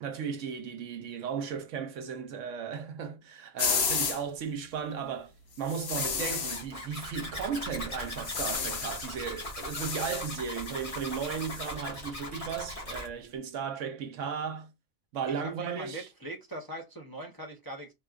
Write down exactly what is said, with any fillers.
natürlich die, die, die, die Raumschiffkämpfe sind, äh, äh, finde ich auch ziemlich spannend, aber man muss mal bedenken, wie, wie viel Content einfach Star Trek hat. Diese, also die alten Serien, von dem, von dem neuen Kram halte ich nicht wirklich was. Äh, ich finde Star Trek Picard war ich langweilig. Netflix, das heißt, zum neuen kann ich gar nichts